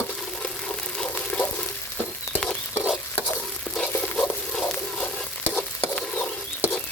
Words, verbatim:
(no speech)